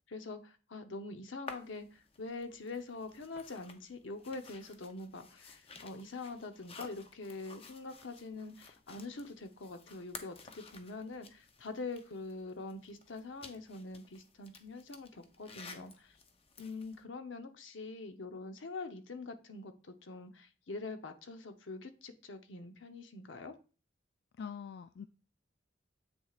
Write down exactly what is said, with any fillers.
그래서 '아 너무 이상하게 왜 집에서 편하지 않지?' 요거에 대해서 너무 막 어 이상하다든가 이렇게 생각하지는 않으셔도 될 것 같아요. 요게 어떻게 보면은 다들 그런 비슷한 상황에서는 비슷한 좀 현상을 겪거든요. 음 그러면 혹시 요런 생활 리듬 같은 것도 좀 일에 맞춰서 불규칙적인 편이신가요? 어 음